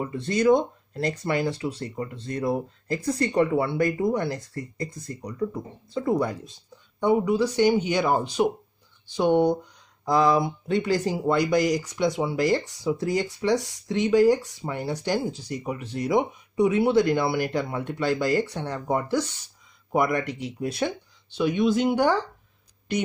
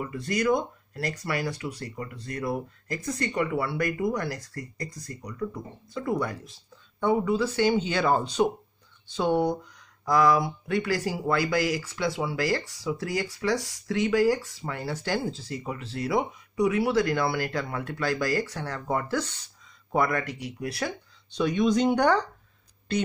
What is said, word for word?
equal to zero and x minus two is equal to zero, x is equal to one by two and x, x is equal to two. So two values. Now do the same here also. So um, replacing y by x plus one by x. So three x plus three by x minus ten, which is equal to zero. To remove the denominator, multiply by x, and I have got this quadratic equation. So using the